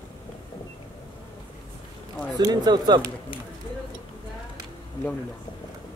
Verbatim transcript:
सुनिन्छ उत्सव ल्याउने ल्याउने